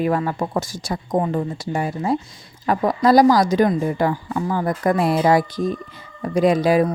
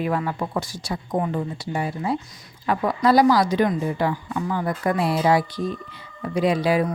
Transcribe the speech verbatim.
വന്നപ്പോൾ കുറച്ച് ചക്ക കൊണ്ടുവന്നിട്ടുണ്ടായിരുന്നേ. അപ്പോൾ നല്ല മധുരമുണ്ട് കേട്ടോ. അമ്മ അതൊക്കെ നേരാക്കി ഇവരെല്ലാവരും